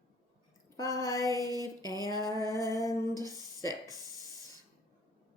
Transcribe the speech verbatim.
five, and six.